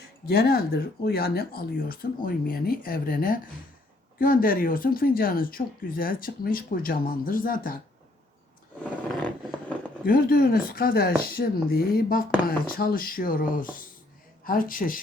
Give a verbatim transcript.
geneldir. Uyanı alıyorsun, uymayanı evrene gönderiyorsun. Fincanınız çok güzel çıkmış, kocamandır zaten. Gördüğünüz kadar şimdi bakmaya çalışıyoruz. Her çeşit